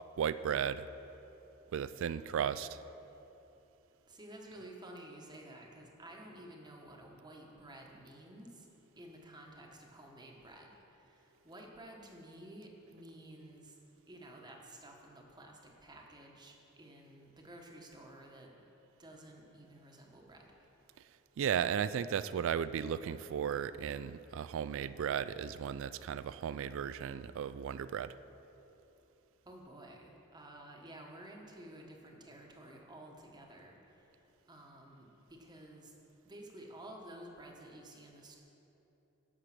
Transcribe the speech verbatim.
white bread with a thin crust. See, that's really funny you say that, because I don't even know what a white bread means in the context of homemade bread. White bread to me means, you know, that stuff in the plastic package in the grocery store that doesn't even resemble bread. Yeah, and I think that's what I would be looking for in a homemade bread, is one that's kind of a homemade version of Wonder Bread. Oh boy. Uh, yeah, we're into a different territory altogether. Um, because basically all of those breads that you see in the store